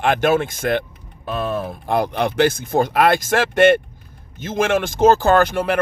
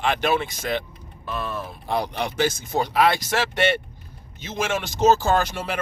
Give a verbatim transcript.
I don't accept. Um, I, I was basically forced. I accept that you win on the scorecards no matter